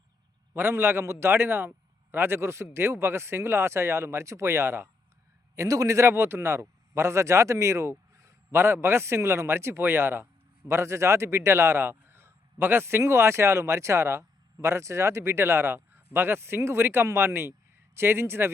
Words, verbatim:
వరంలాగా ముద్దాడిన రాజగురు సుఖ్దేవ్ భగత్ సింగుల ఆశయాలు మర్చిపోయారా? ఎందుకు నిద్రపోతున్నారు? భరత జాతి మీరు భర భగత్ సింగులను మర్చిపోయారా? భరత జాతి బిడ్డలారా భగత్ సింగ్ ఆశయాలు మరిచారా? భరత జాతి బిడ్డలారా భగత్ సింగ్ ఉరికంబాన్ని ఛేదించిన